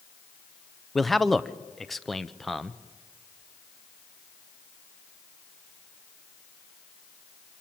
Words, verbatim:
"We'll have a look," exclaimed Tom.